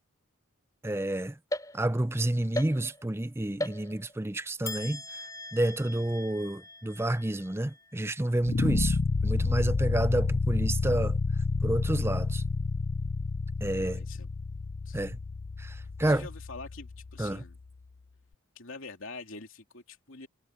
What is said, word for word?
Há grupos inimigos, poli- e inimigos políticos também, dentro do, do varguismo, né? A gente não vê muito isso. É muito mais a pegada populista por outros lados. Sim, sim. É. Você já Cara, ouviu falar que, tipo ah, assim, que na verdade ele ficou, tipo,